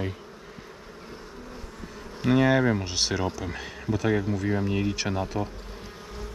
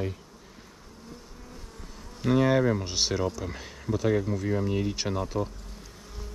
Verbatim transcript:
Nie wiem, może syropem, bo tak jak mówiłem, nie liczę na to.